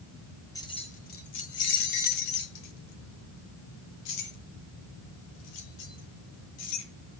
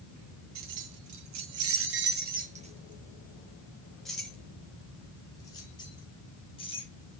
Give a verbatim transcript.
(no speech)